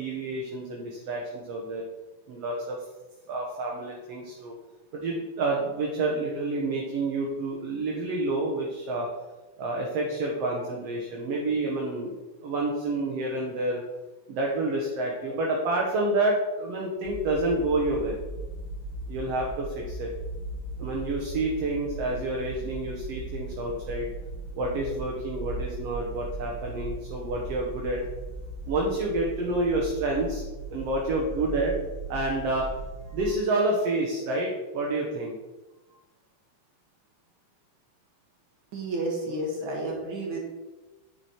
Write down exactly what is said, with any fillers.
deviations and distractions out there, lots of uh, family things too, but you, uh, which are literally making you to literally low, which uh, uh, affects your concentration. Maybe I mean once in here and there, that will distract you. But apart from that, I mean thing doesn't go your way, you'll have to fix it. When you see things as you're aging, you see things outside, what is working, what is not, what's happening, so what you're good at. Once you get to know your strengths and what you're good at, and uh, this is all a phase, right? What do you think? Yes, yes, I agree with